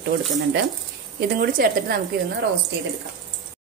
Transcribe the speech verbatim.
ഇട്ട് കൊടുക്കുന്നുണ്ട്. ഇതും കൂടി ചേർത്തിട്ട് നമുക്ക് ഇതൊന്ന് റോസ്റ്റ് ചെയ്തെടുക്കാം.